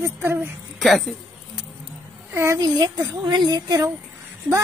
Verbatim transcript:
बिस्तर में। कैसे? अभी लेते रहो, मैं लेते रहो।